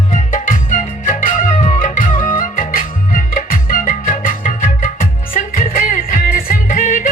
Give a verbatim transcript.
(no speech)